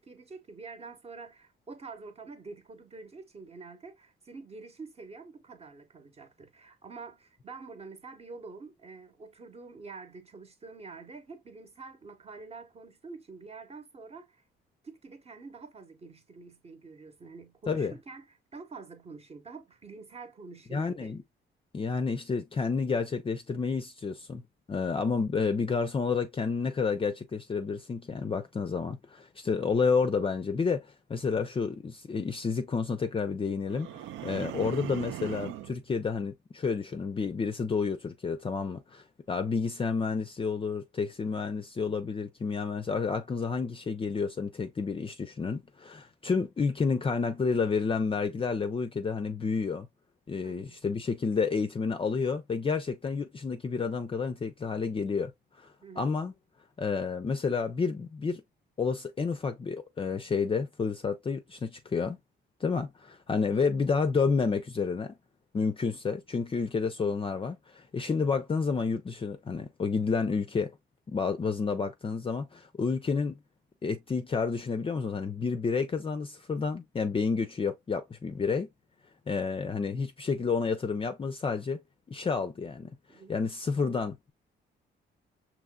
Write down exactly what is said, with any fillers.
edecek ki bir yerden sonra o tarz ortamda dedikodu döneceği için genelde senin gelişim seviyen bu kadarla kalacaktır. Ama ben burada mesela biyoloğum, e, oturduğum yerde, çalıştığım yerde hep bilimsel makaleler konuştuğum için bir yerden sonra gitgide kendini daha fazla geliştirme isteği görüyorsun. Hani konuşurken Tabii. daha fazla konuşayım, daha bilimsel konuşayım gibi. Yani yani işte kendini gerçekleştirmeyi istiyorsun. Ee, ama e, bir garson olarak kendini ne kadar gerçekleştirebilirsin ki yani baktığın zaman. İşte olay orada bence. Bir de mesela şu işsizlik konusuna tekrar bir değinelim. Ee, orada da mesela Türkiye'de hani şöyle düşünün. Bir, birisi doğuyor Türkiye'de, tamam mı? Ya bilgisayar mühendisliği olur, tekstil mühendisliği olabilir, kimya mühendisliği. Aklınıza hangi şey geliyorsa nitelikli bir iş düşünün. Tüm ülkenin kaynaklarıyla verilen vergilerle bu ülkede hani büyüyor. Ee, işte bir şekilde eğitimini alıyor ve gerçekten yurt dışındaki bir adam kadar nitelikli hale geliyor. Hı hı. Ama e, mesela bir bir olası en ufak bir e, şeyde fırsatta yurt dışına çıkıyor. Değil mi? Hani ve bir daha dönmemek üzerine mümkünse. Çünkü ülkede sorunlar var. E şimdi baktığın zaman yurt dışı, hani o gidilen ülke ba- bazında baktığınız zaman o ülkenin ettiği karı düşünebiliyor musunuz? Hani bir birey kazandı sıfırdan. Yani beyin göçü yap- yapmış bir birey. Ee, hani hiçbir şekilde ona yatırım yapmadı, sadece işe aldı yani. Yani sıfırdan